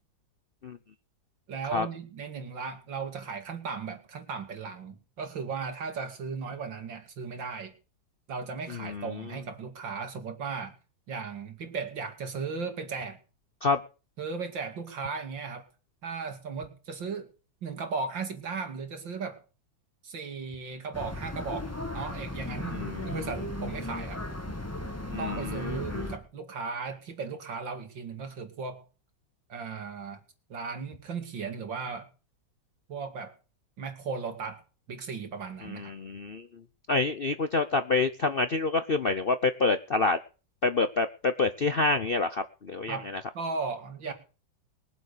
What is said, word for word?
อืมแล้วครับในหนึ่งลังเราจะขายขั้นต่ำแบบขั้นต่ำเป็นลังก็คือว่าถ้าจะซื้อน้อยกว่านั้นเนี่ยซื้อไม่ได้เราจะไม่อืขายตรงให้กับมลูกค้าสมมติว่าอย่างพี่เป็ดอยากจะซื้อไปแจกครับซื้อไปแจกลูกค้าอย่างเงี้ยครับถ้าสมมติจะซื้อหนึ่งกระบอกห้าสิบด้ามหรือจะซื้อแบบสี่กระบอกห้ากระบอกเนาะเอกอย่างนั้นที่บริษัทผมไม่ขายครับ ต้องไปซื้อกับลูกค้าที่เป็นลูกค้าเราอีกทีหนึ่งก็คือพวกเอ่อร้านเครื่องเขียนหรือว่าพวกแบบแมคโครโลตัสบิ๊กซีประมาณอืนั้นนะครับมอันนี้อันนี้คุณจะจะไปทำงานที่นู่นก็คือหมายถึงว่าไปเปิดตลาดไปเปิดไปไปเปิดที่ห้างเงี้ยเหรอครับหรือว่าครับยังไงนะครับก็อยาก